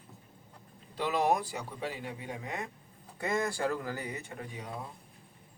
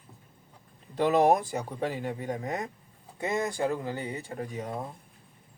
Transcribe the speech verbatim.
သုံးလုံးဆရာခွေပတ်နေနဲ့ပေးလိုက်မယ်ကဲဆရာတို့ကလည်းချက်တော့ကြည့်အောင်